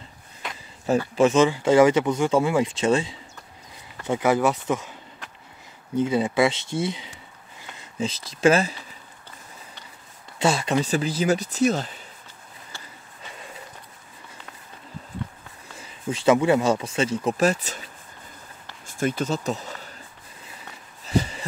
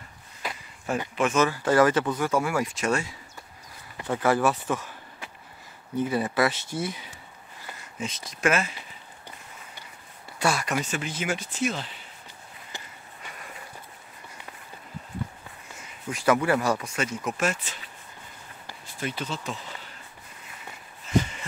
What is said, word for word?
Pozor, tady dávajte pozor, tam mají včely. Tak ať vás to nikde nepraští, neštípne. Tak a my se blížíme do cíle. Už tam budeme, hele, poslední kopec. Stojí to za to.